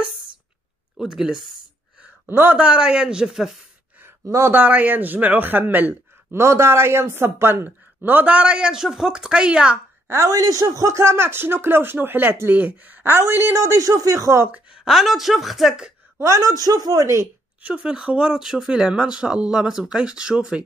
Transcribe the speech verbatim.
وتجلس. نوضة ينجفف، نوضة ينجمع وخمل، نوضة ينصبن، نوضة ينشوف خوك تقيا. اويلي شوف خوك راه ما عرفت شنو كلا وشنو حلات ليه. اويلي نوضي شوفي خوك، انوض شوف اختك، وانوض شوفوني. تشوفي الخوار وتشوفي العمى ان شاء الله ما تبقايش تشوفي.